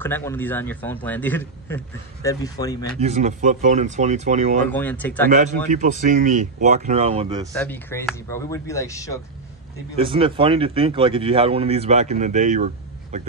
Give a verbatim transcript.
Connect one of these on your phone plan, dude. That'd be funny, man. Using a flip phone in twenty twenty-one. Or going on TikTok. Imagine people seeing me walking around with this. That'd be crazy, bro. We would be like shook. They'd be Isn't like, it funny to think like if you had one of these back in the day, you were